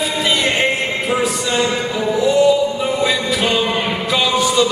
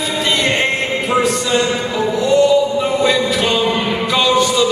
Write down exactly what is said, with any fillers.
fifty-eight percent of all new income goes to the